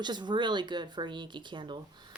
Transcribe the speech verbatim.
which is really good for a Yankee Candle.